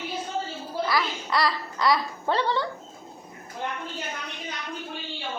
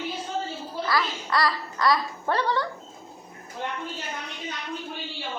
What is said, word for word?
আহ আহ আহ বলো বলো